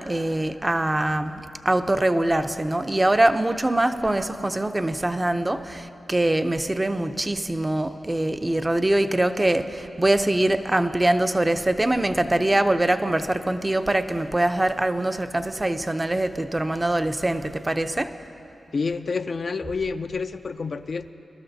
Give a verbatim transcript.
eh, a autorregularse, ¿no? Y ahora mucho más con esos consejos que me estás dando, que me sirven muchísimo, eh, y Rodrigo, y creo que voy a seguir ampliando sobre este tema, y me encantaría volver a conversar contigo para que me puedas dar algunos alcances adicionales de, de tu hermano adolescente, ¿te parece? Sí, está fenomenal. Oye, muchas gracias por compartir esto.